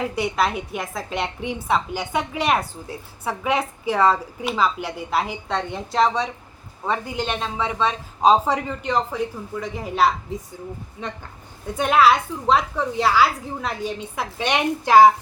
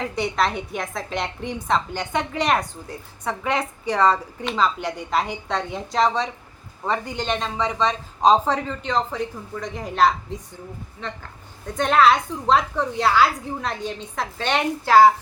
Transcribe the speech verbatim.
देत आहेत ह्या सगळ्या क्रीम्स आपल्या सगळ्या असू देत, सगळ्याच क्रीम आपल्या देत आहेत. तर ह्याच्यावर वर दिलेल्या नंबरवर ऑफर ब्युटी ऑफर इथून पुढे घ्यायला विसरू नका. तर चला आज सुरुवात करूया. आज घेऊन आली आहे मी सगळ्यांच्या